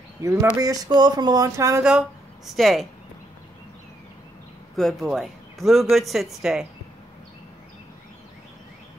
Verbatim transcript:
You remember your school from a long time ago? Stay. Good boy. Blue, good sit, stay.